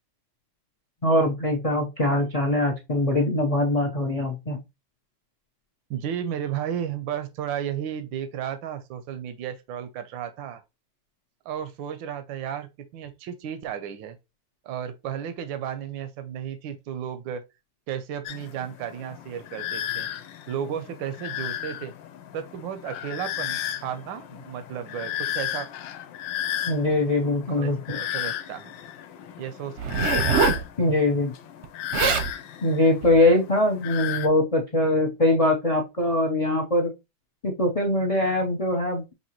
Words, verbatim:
और भाई साहब क्या हाल चाल है? आजकल बड़े दिनों बाद बात हो रही है आपसे। जी मेरे भाई, बस थोड़ा यही देख रहा था, सोशल मीडिया स्क्रॉल कर रहा था और सोच रहा था यार कितनी अच्छी चीज आ गई है। और पहले के जमाने में यह सब नहीं थी तो लोग कैसे अपनी जानकारियां शेयर करते थे, लोगों से कैसे जुड़ते थे। तब तो बहुत अकेलापन था ना, मतलब कुछ ऐसा जी जी, बिल्कुल समझ बिल्कुल। समझता है। ये सोच के मुझे बड़ा अच्छा लगा। जी जी। जी तो यही था। बहुत अच्छा, सही बात है आपका। और यहाँ पर कि सोशल मीडिया ऐप जो है